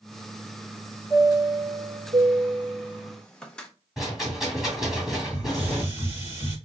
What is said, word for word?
(no speech)